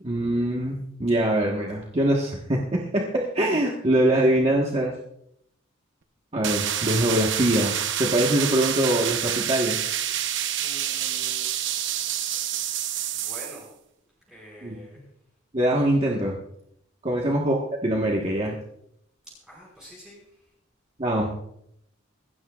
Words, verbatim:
Mm, ya, a ver, mira, yo no sé. Lo de las adivinanzas, a ver, de geografía. ¿Te parece si te pregunto las capitales? Mm, bueno, eh, Le das un intento. Comencemos con Latinoamérica, ¿ya? ah, pues sí, sí. Vamos.